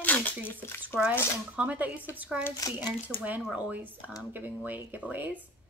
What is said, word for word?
Make sure you subscribe and comment that you subscribe to be entered to win. We're always um, giving away giveaways.